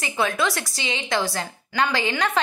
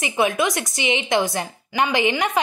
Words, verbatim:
equal to sixty-eight thousand. நம்ம என்ன